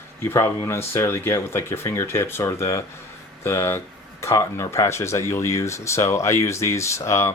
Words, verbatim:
you probably won't necessarily get with like your fingertips or the the cotton or patches that you'll use. So I use these uh,